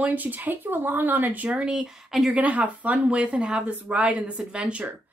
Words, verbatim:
going to take you along on a journey and you're going to have fun with and have this ride and this adventure.